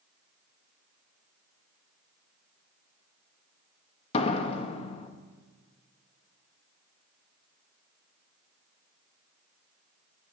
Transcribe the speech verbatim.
(no speech)